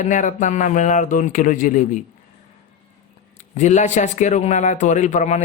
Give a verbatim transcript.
कन्यारत्नांना मिळणार दोन किलो जिलेबी. जिल्हा शासकीय रुग्णालयात वरीलप्रमाणे